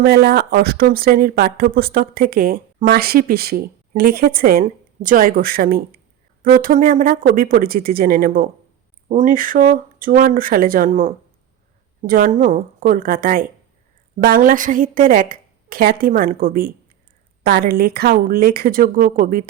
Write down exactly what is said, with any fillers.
মেলা অষ্টম শ্রেণীর পাঠ্যপুস্তক থেকে মাসি পিসি লিখেছেন জয় গোস্বামী। প্রথমে আমরা কবি পরিচিতি জেনে নেব। উনিশশো চুয়ান্ন সালে জন্ম, জন্ম কলকাতায়। বাংলা সাহিত্যের এক খ্যাতিমান কবি। তার লেখা উল্লেখযোগ্য কবিতা